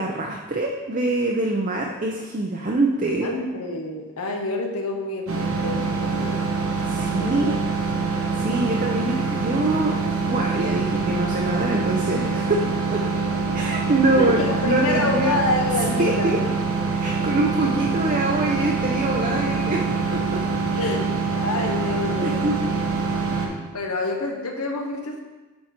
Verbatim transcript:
arrastre de- del mar es gigante. Grande. Ah, yo le tengo miedo. Sí, sí, yo también, yo, bueno, ya dije que no sé nadar, entonces, no, La no primera le ahogada en la sí, vida. con un poquito de agua y yo estaría ahogada, yo creo. Ay, Dios mío. Bueno, yo, creo- yo creo que hemos visto